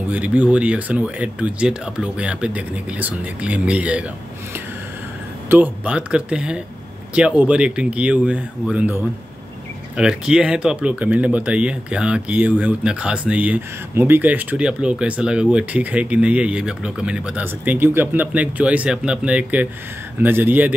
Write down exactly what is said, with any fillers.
Movie review हो, reaction हो, ए to Z आप लोगों को यहाँ पे देखने के लिए सुनने के लिए मिल जाएगा। तो बात करते हैं क्या ओवर एक्टिंग किए हुए हैं वरुण धवन। अगर किए हैं तो आप लोग कमेंट में बताइए कि हाँ किए हुए हैं, उतना खास नहीं है। मूवी का स्टोरी आप लोगों को कैसा लगा हुआ है, ठीक है कि नहीं है, ये भी आप लोग कमेंट में बता सकते हैं, क्योंकि अपना अपना एक चॉइस है, अपना अपना एक नज़रिया